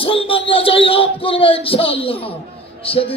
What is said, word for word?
মুসলমানরা জয়লাভ করবে ইনশাআল্লাহ। সেদিন